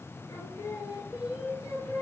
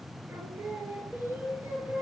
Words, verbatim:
(no speech)